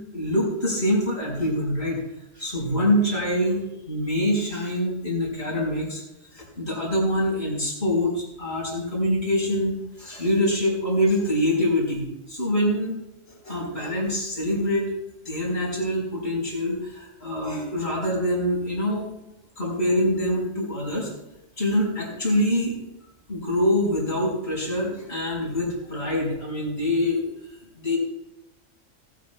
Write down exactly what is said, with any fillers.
look the same for everyone, right? So one child may shine in academics, the other one in sports, arts and communication, leadership, or maybe creativity. So when uh, parents celebrate their natural potential uh, rather than you know comparing them to others, children actually grow without pressure and with pride. I mean, they they